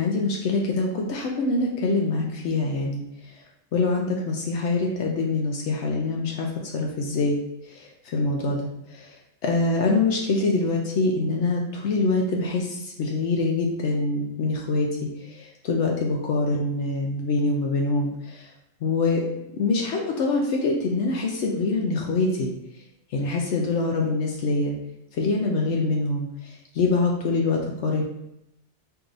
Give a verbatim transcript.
عندي مشكلة كده وكنت حابة إن أنا أتكلم معاك فيها يعني، ولو عندك نصيحة يا ريت تقدم لي نصيحة لأن أنا مش عارفة أتصرف إزاي في الموضوع ده. آآ أنا مشكلتي دلوقتي إن أنا طول الوقت باحس بالغيرة جدًا من إخواتي، طول الوقت باقارن بيني وما بينهم، ومش حابة طبعًا فكرة إن أنا أحس بغيرة من إخواتي، يعني حاسة إن دول أقرب الناس ليّا، فليه أنا باغير منهم؟ ليه باقعد طول الوقت أقارن؟